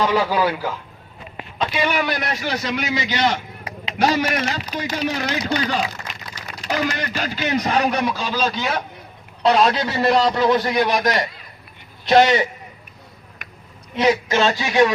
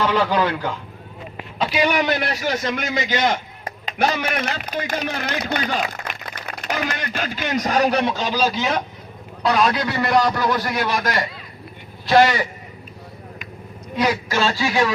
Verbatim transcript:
मुकाबला करो इनका। अकेला मैं नेशनल असेंबली में गया, ना मेरे लेफ्ट कोई था ना राइट कोई था, और मैंने डट के इन सारों का मुकाबला किया। और आगे भी मेरा आप लोगों से ये वादा है, चाहे ये कराची के